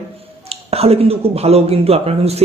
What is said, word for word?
তাহলে কিন্তু খুব ভালো কিন্তু আপনারা কিন্তু